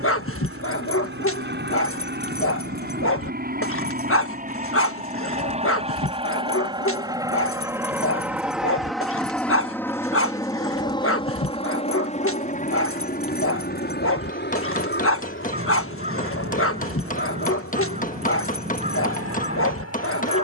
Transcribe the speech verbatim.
(no speech)